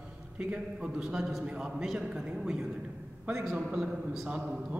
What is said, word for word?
ठीक है, और दूसरा जिसमें आप मेजर करें वो यूनिट। फॉर एग्जांपल अगर मैं मिसाल दूँ तो